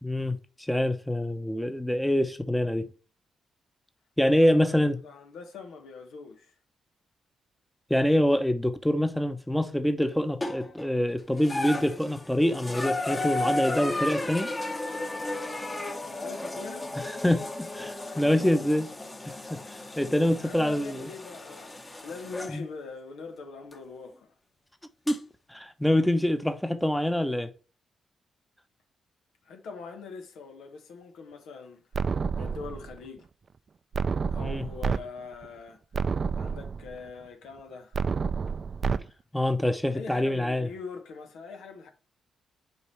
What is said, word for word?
مم. مش عارف آه، ده ايه الشغلانة دي؟ يعني ايه مثلا؟ بتوع هندسة ما بيعزوش. يعني ايه هو الدكتور مثلا في مصر بيدي الحقنة بط- آه، الطبيب بيدي الحقنة بطريقة، ما يروح ياخد المعادلة ده بالطريقة التانية؟ ده ماشي ازاي؟ انت ناوي تسافر على لازم ال... لازم نمشي ب- ونرضى بالأمر الواقع. ناوي تمشي تروح في حتة معينة ولا ايه؟ حتة معينة لسه والله، بس ممكن مثلا من دول الخليج، مم. أو آه، عندك آه، كندا. اه انت شايف أي حاجة التعليم من العالي. نيويورك مثلا، أي حاجة من الحاجات